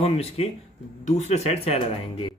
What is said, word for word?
हम इसके दूसरे साइड स्याह लगाएंगे।